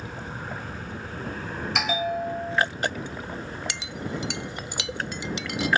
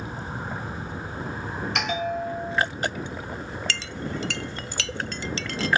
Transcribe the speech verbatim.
(no speech)